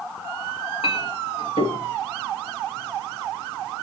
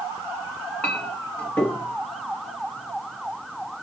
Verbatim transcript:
(no speech)